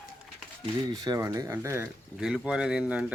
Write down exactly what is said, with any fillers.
ఇది విషయం అండి. అంటే గెలుపు అనేది ఏంటంటే